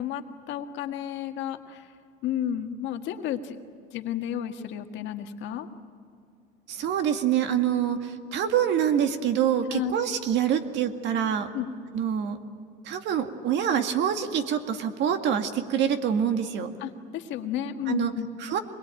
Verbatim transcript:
埋まったお金が、うん、まあ、全部じ自分で用意する予定なんですか？そうですね。あの、多分なんですけど、結はい。婚式やるって言ったら、あうん。の、多分親は正直ちょっとサポートはしてくれると思うんですよ。あ、ですよね。うんうあの、ん。ふわ